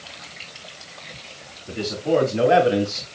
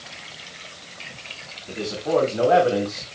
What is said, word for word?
that this affords no evidence